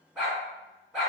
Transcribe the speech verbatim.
(no speech)